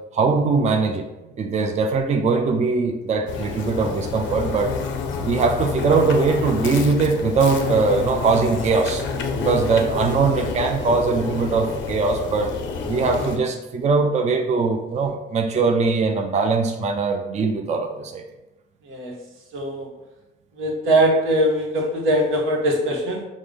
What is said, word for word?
how to manage it. It- There's definitely going to be that little bit of discomfort, but we have to figure out a way to deal with it without uh, you know causing chaos. Because that unknown, it can cause a little bit of chaos, but we have to just figure out a way to you know maturely in a balanced manner deal with all of this. I think. Yes. So with that, uh, we come to the end of our discussion.